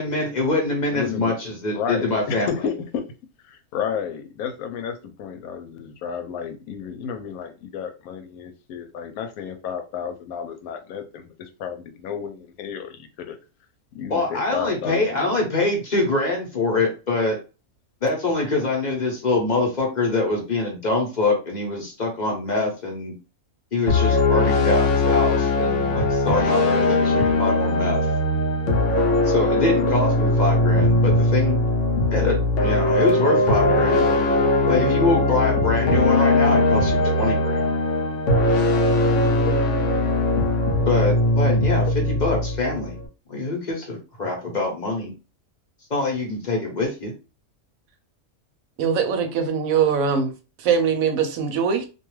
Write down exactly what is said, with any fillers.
meant, it wouldn't have meant as much as it right. did to my family. Right. That's, I mean, that's the point. I was just driving, like, even, you know what I mean? Like, you got money and shit. Like, not saying five thousand dollars not nothing, but there's probably no way in hell you could have used Well, I only paid, I only paid two grand for it, but that's only because I knew this little motherfucker that was being a dumb fuck, and he was stuck on meth, and he was just burning down his house and, like, selling out everything so he could buy more meth. So it didn't cost me five grand, but the thing, had a, you know, it was worth five grand. Like, if you go buy a brand new one right now, it costs you twenty grand. But, but yeah, fifty bucks, family. Like, who gives a crap about money? It's not like you can take it with you. You know, that would have given your um, family members some joy.